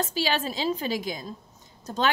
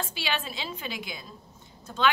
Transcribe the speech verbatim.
must be as an infant again. To black